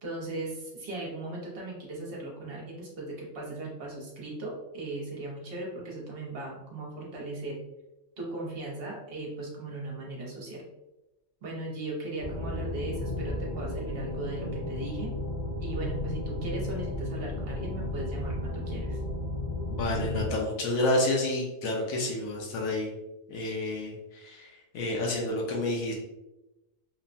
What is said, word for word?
Entonces, si en algún momento también quieres hacerlo con alguien después de que pases al paso escrito, eh, sería muy chévere porque eso también va como a fortalecer tu confianza, eh, pues como en una manera social. Bueno, Gio, quería como hablar de eso, espero te pueda servir algo de lo que te dije. Y bueno, pues si tú quieres o necesitas hablar con alguien, me puedes llamar cuando quieras. Vale, Nata, muchas gracias y claro que sí, voy a estar ahí eh, eh, haciendo lo que me dijiste.